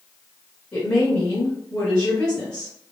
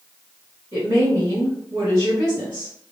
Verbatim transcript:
It may mean, what is your business?